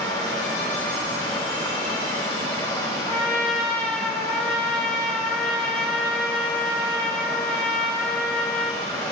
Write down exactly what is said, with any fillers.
(no speech)